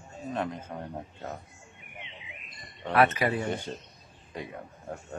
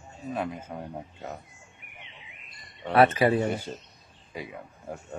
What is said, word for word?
Nem hiszem, hogy meg kell. Át kell élni. Igen. Ez,